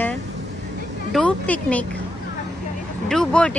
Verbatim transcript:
Do picnic. Do boating.